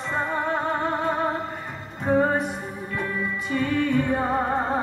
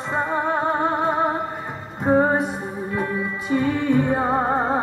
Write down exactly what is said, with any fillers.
그것이지야